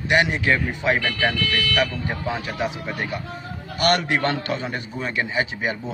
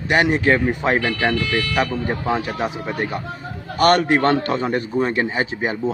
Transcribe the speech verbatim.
Then he gave me five and ten rupees. तब मुझे पाँच या दस रुपए देगा. All the one thousand is going in H B L.